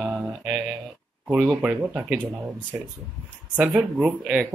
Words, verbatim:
কৰিব পাৰিব তাকে জনাব বিচাৰিছোঁ। Self help group